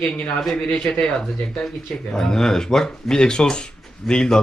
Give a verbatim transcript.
Engin abi bir reçete yazacaklar, gidecekler. Aynen öyle. Bak bir egzoz değil de